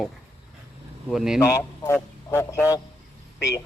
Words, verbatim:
ตัวเน้นสองหกหกหกสี่